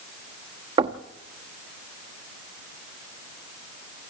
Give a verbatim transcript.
(no speech)